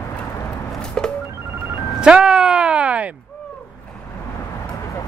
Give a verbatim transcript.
Time!